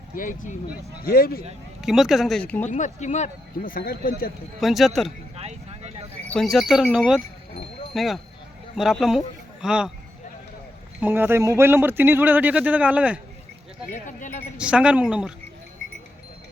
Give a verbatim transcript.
हे बी किंमत काय सांगता याची किंमत किंमत किंमत किंमत सांगायला पंच्याहत्तर पंच्याहत्तर पंच्याहत्तर नव्वद नाही का बरं आपला मो हां मग आता मोबाईल नंबर तिन्ही जोड्यासाठी एकच देता का अलग आहे सांगा ना मग नंबर